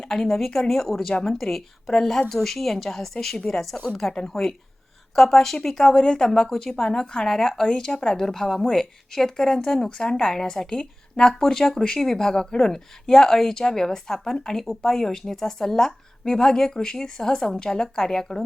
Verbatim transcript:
आणि नवीकरणीय ऊर्जा मंत्री प्रल्हाद जोशी यांच्या हस्ते शिबिराचं उद्घाटन होईल। कपाशी पिकावरील तंबाखूची पानं खाणाऱ्या अळीच्या प्रादुर्भावामुळे शेतकऱ्यांचं नुकसान टाळण्यासाठी नागपूरच्या कृषी विभागाकडून या अळीच्या व्यवस्थापन आणि उपाययोजनेचा सल्ला विभागीय कृषी सहसंचालक कार्याकडून